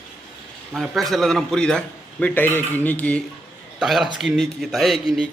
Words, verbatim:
நாங்கள் பேசுகிறதுலாம் புரியுதா? மீட் டைரியாக்கி நீக்கி, தகராஸ்கி நீக்கி, தயக்கி நீக்கி